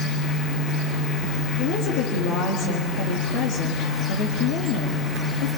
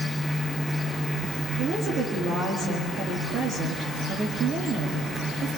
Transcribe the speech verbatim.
Elizabeth Eliza had a present of a piano.